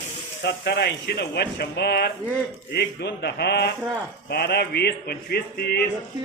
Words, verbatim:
सत्तर ऐंशी नव्वद शंभर एक दोन दहा बारा वीस पंचवीस तीस